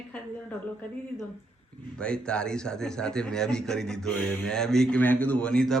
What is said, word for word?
ખાધી દો ઢગલો કરી દીધો ભાઈ તારી સાથે સાથે મેં બી કરી દીધો એ મેં બી મેં કીધું વનિતા